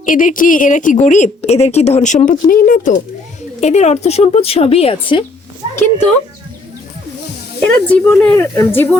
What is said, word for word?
এদের কি এরা কি গরিব? এদের কি ধন সম্পদ নেই? না তো, এদের অর্থ সম্পদ সবই আছে, কিন্তু এরা জীবনের জীবন